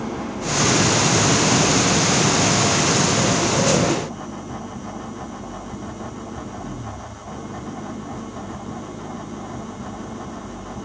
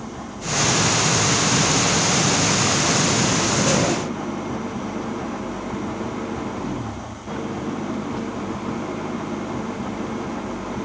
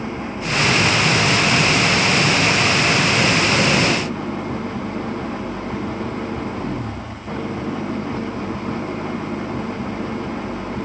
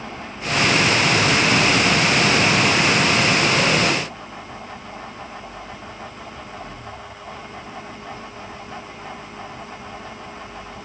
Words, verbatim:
(no speech)